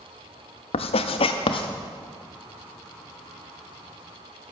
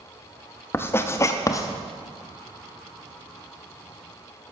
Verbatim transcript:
(no speech)